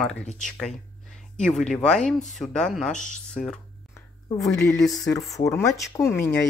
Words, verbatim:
марлечкой. И выливаем сюда наш сыр. Вылили сыр в формочку. У меня